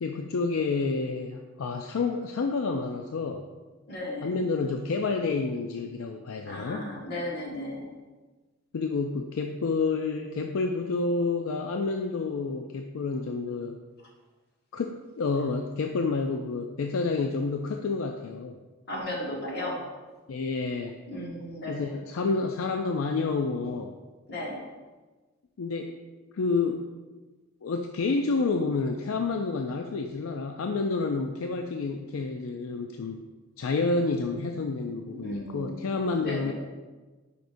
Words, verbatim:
근데 그쪽에 아 상 상가가 많아서 네네. 한편으로는 좀 개발되어 있는 지역이라고 봐야 되나? 아 네네네. 그리고 그 갯벌 갯벌 구조가 안면도 갯벌은 좀 더 크 어 갯벌 말고 그 백사장이 좀 더 컸던 것 같아요. 안면도가요? 예. 음 그래서 네. 삼 사람도 많이 오고 네. 근데 그 어 개인적으로 보면은 태안만도가 나을 수 있을라나? 안면도로는 개발적인 게 좀 좀 자연이 좀 훼손된 부분이 있고 음 태안만도는 네.